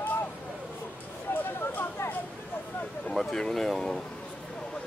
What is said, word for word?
Matthew,